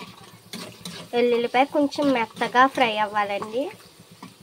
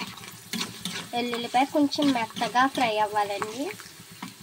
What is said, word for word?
వెల్లుల్లిపాయ కొంచెం మెత్తగా ఫ్రై అవ్వాలండి.